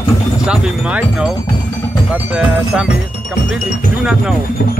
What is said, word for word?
Some might know, but uh, some completely do not know.